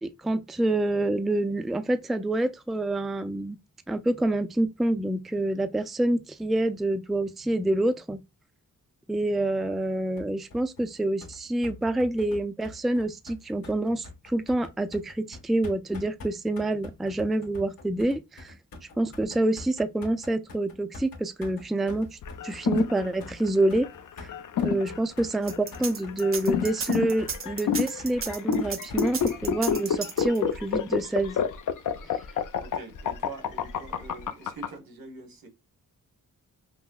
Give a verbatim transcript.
Et quand euh, le, le- en fait, ça doit être euh, un, un peu comme un ping-pong. Donc, euh, la personne qui aide doit aussi aider l'autre. Et euh, je pense que c'est aussi pareil, les personnes aussi qui ont tendance tout le temps à te critiquer ou à te dire que c'est mal, à jamais vouloir t'aider. Je pense que ça aussi, ça commence à être toxique parce que finalement, tu, tu finis par être isolé. Euh, je pense que c'est important de, de le déceler, le déceler pardon, rapidement pour pouvoir le sortir au plus vite de sa vie. Ok. Et toi, et toi, euh, est-ce que tu as déjà eu un C?